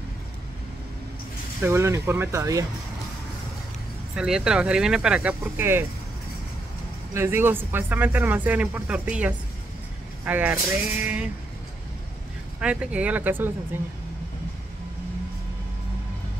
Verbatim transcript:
Traigo el uniforme todavía. Salí de trabajar y vine para acá porque les digo, supuestamente nomás iban a ir por tortillas. Agarré. Ahorita que llegue a la casa les enseño.